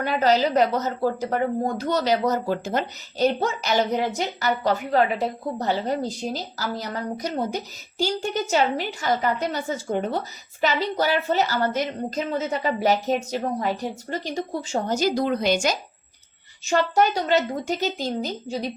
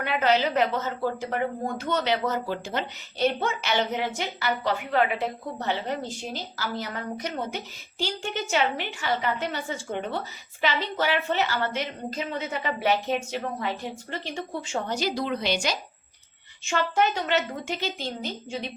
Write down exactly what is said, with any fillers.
Coconut অয়েলও ব্যবহার করতে পারো, মধুও ব্যবহার করতে পারো। এরপর অ্যালোভেরা জেল আর কফি পাউডারটাকে খুব ভালোভাবে মিশিয়ে নিয়ে আমি আমার মুখের মধ্যে তিন থেকে চার মিনিট হালকা হাতে ম্যাসাজ করে দেবো। স্ক্রাবিং করার ফলে আমাদের মুখের মধ্যে থাকা ব্ল্যাক হেডস এবং হোয়াইট হেডসগুলো কিন্তু খুব সহজেই দূর হয়ে যায়। সপ্তাহে তোমরা দু থেকে তিন দিন যদি